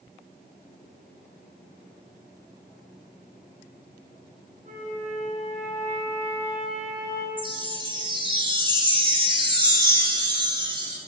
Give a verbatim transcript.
(no speech)